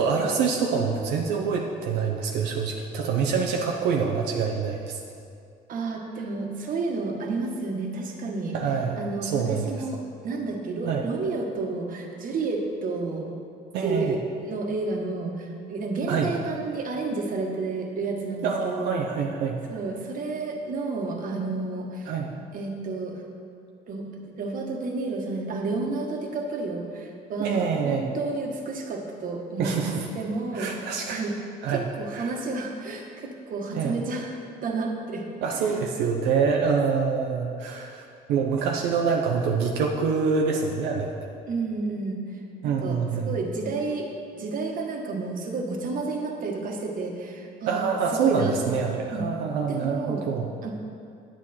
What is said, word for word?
あらすじとかも全然覚えてないんですけど、正直ただめちゃめちゃかっこいいのは間違いないですね。ああ、でもそういうのありますよね、確かに。あはい、のそうなん私です。もなんだっけ、ロ、はい。ロミオとジュリエットっていうのえ映画の現代えはい。版にアレンジされてるやつなんですけああ、はいど、はいはい。そう、それの、あの、はい。えっと、ロ、ロバート・デ・ニーロじゃない、あ、レオナルド・ディカプリオは本当ええに美しかったと思います。でも、あの、確かに。結構はい。話が結構弾めちゃっええたなって。あ、そうですよね。うん。もう昔のなんか本当戯曲ですもんね、あれって。うんうん。なんうんうんかすごいうん。時代、時代がなんかもうすごいごちゃ混ぜになったりとかしてて、ああ、ああ、そうすごいなんですね、あれ。はなって。あ、でなるほも、ど。あ